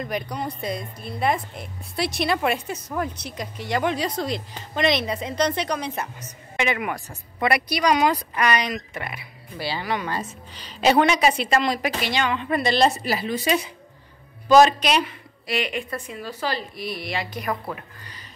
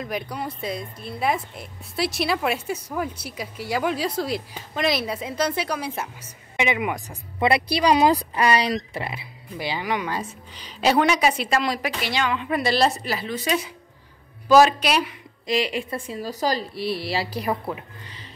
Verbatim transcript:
Volver con ustedes, lindas. eh, Estoy china por este sol, chicas, que ya volvió a subir. Bueno, lindas, entonces comenzamos. Pero hermosas, por aquí vamos a entrar. Vean nomás, es una casita muy pequeña. Vamos a prender las, las luces porque eh, está haciendo sol y aquí es oscuro.